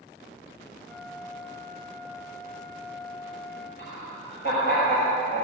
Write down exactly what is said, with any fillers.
(no speech)